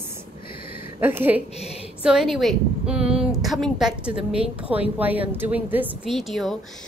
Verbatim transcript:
Okay, so anyway, um, coming back to the main point why I'm doing this video,